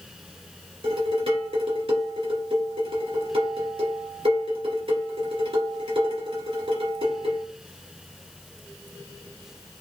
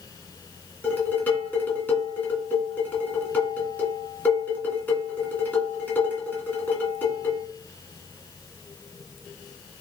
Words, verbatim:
(no speech)